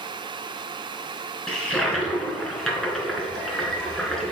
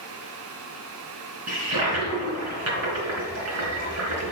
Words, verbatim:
(no speech)